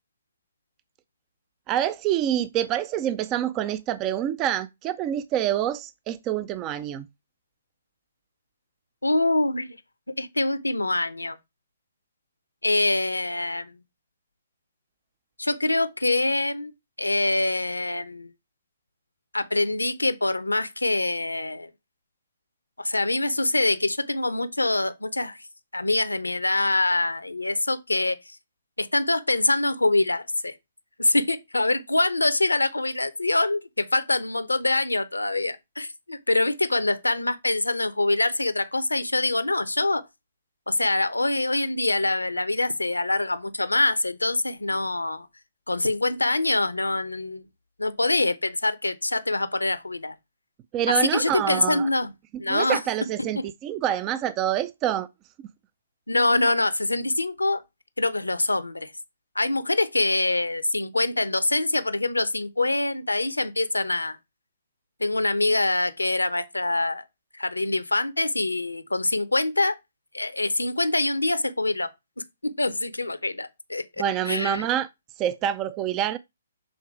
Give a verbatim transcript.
A ver si te parece si empezamos con esta pregunta. ¿Qué aprendiste de vos este último año? Uy, este último año. Eh, yo creo que eh, aprendí que por más que, o sea, a mí me sucede que yo tengo mucho, muchas amigas de mi edad y eso que están todas pensando en jubilarse. Sí, a ver cuándo llega la jubilación, que faltan un montón de años todavía. Pero viste cuando están más pensando en jubilarse que otra cosa, y yo digo, no, yo, o sea, hoy, hoy en día la, la vida se alarga mucho más, entonces no, con cincuenta años no, no, no podés pensar que ya te vas a poner a jubilar. Pero Así no, que yo estoy pensando, no es hasta no, los sesenta y cinco además a todo esto. no, no, no, sesenta y cinco creo que es los hombres. Hay mujeres que cincuenta en docencia, por ejemplo, cincuenta ahí ya empiezan a... Tengo una amiga que era maestra jardín de infantes y con cincuenta, eh, cincuenta y un días se jubiló. Así que imagínate. Bueno, mi mamá se está por jubilar